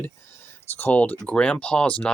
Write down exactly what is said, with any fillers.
It's called Grandpa's Night.